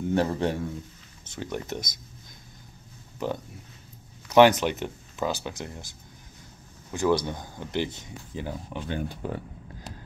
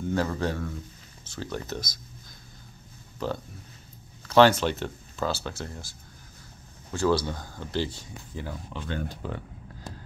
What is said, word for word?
never been sweet like this. But clients liked it, prospects, I guess. Which it wasn't a, a big, you know, event, but